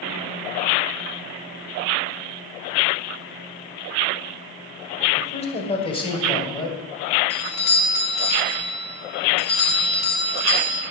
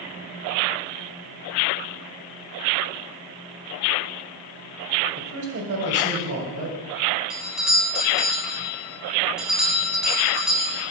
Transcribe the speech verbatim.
Depois de tentar tecer de volta,